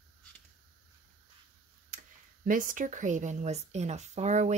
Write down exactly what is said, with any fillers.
Mister Craven was in a faraway